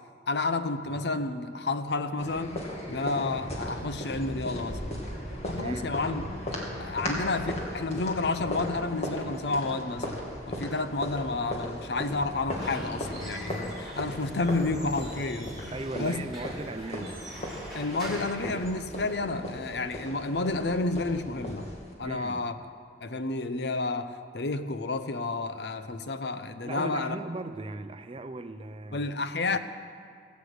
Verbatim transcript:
انا انا كنت مثلا حاطط هدف مثلا ان انا اخش علم رياضه مثلا. خلاص يا معلم، عندنا في احنا بنقول كان عشر مواد، انا بالنسبه لي كان سبع مواد مثلا، وفي ثلاث مواد انا ما مش عايز اعرف عنهم حاجه اصلا يعني، انا مش مهتم بيهم حرفيا. ايوه بس المواد العلميه، المواد الادبيه بالنسبه لي انا يعني الم- المواد الادبيه بالنسبه لي مش مهمه. انا فاهمني اللي هي تاريخ، جغرافيا، آه، فلسفه، ده لا ده ما انا. والاحياء برضه، يعني الاحياء وال والاحياء